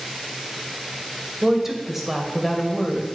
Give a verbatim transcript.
Roy took the slap without a word.